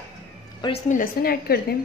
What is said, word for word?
और इसमें लहसुन ऐड कर दें।